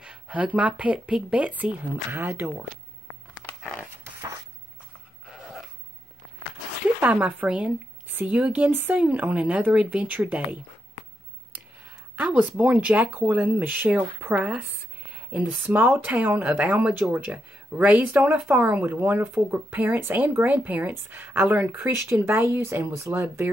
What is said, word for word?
Hug my pet pig Betsy, whom I adore. Goodbye, my friend. See you again soon on another adventure day. I was born Jacqueline Michelle Price in the small town of Alma, Georgia. Raised on a farm with wonderful parents and grandparents, I learned Christian values and was loved very